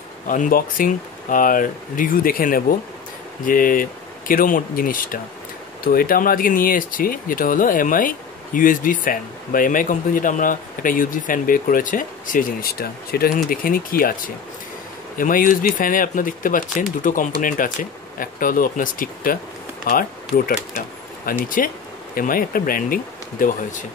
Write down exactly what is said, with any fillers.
Unboxing আর review দেখে নেব যে কেরম জিনিসটা। তো এটা আমরা আজকে নিয়ে এসেছি, যেটা হলো এমআই ইউএসবি ফ্যান বা এমআই কোম্পানি যেটা আমরা একটা ইউএসবি ফ্যান বের করেছে সেই জিনিসটা, সেটা এখন দেখে নিই কী আছে। এমআই ইউএসবি ফ্যানে আপনারা দেখতে পাচ্ছেন দুটো কম্পোনেন্ট আছে, একটা হলো আপনার স্টিকটা আর রোটারটা, আর নিচে এমআই একটা ব্র্যান্ডিং দেওয়া হয়েছে।